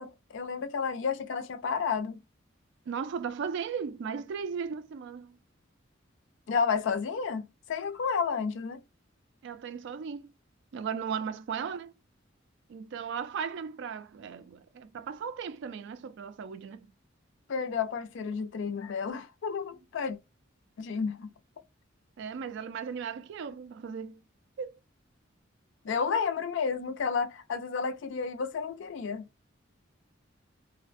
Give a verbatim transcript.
Eu lembro que ela ia, achei que ela tinha parado. Nossa, ela tá fazendo mais de três vezes na semana. E ela vai sozinha? Você ia com ela antes, né? Ela tá indo sozinha. Agora eu não moro mais com ela, né? Então ela faz mesmo pra, é, é pra passar o tempo também, não é só pela saúde, né? Perdeu a parceira de treino dela. Tadinha. É, mas ela é mais animada que eu pra fazer. Eu lembro mesmo que ela, às vezes ela queria ir e você não queria.